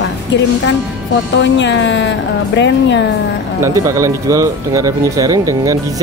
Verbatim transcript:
Kirimkan fotonya, brandnya. Nanti bakalan dijual dengan revenue sharing dengan Giza.